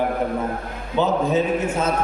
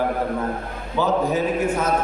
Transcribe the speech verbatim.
करना है, बहुत धैर्य के साथ